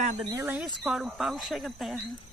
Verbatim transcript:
Nada nele, aí escora um pau e chega a terra.